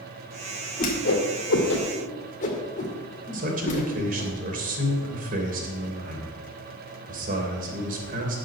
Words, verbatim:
Such indications are soon effaced in the mind. Besides, it was past